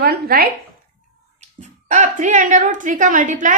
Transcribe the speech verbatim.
One, right. अब three under root three का multiply